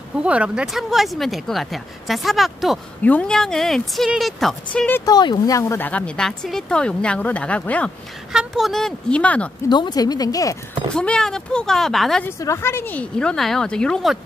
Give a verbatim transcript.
그거 여러분들 참고하시면 될 것 같아요. 자, 사박토 용량은 칠 리터, 칠 리터 용량으로 나갑니다. 칠 리터 용량으로 나가고요. 한 포는 이만 원. 너무 재밌는 게 구매하는 포가 많아질수록 할인이 일어나요. 이런 거